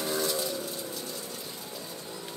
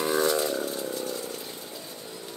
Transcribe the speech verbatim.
(no speech)